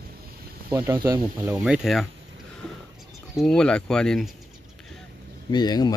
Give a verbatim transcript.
khoa trong rồi một lầu mấy thẻ khu lại khoa đi mi ở